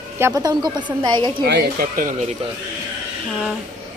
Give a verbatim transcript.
क्या पता उनको पसंद आएगा कि नहीं। Captain America. हाँ